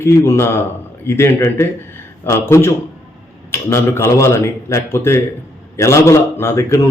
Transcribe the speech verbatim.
కి ఉన్న ఇదేంటంటే కొంచెం నన్ను కలవాలని, లేకపోతే ఎలాగోలా నా దగ్గర